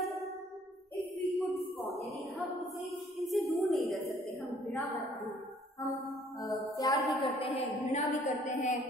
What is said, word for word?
if we could form, यानी हम इसे इनसे दूर नहीं रह सकते, हम घृणा करते हैं, हम प्यार भी करते हैं, घृणा भी करते हैं,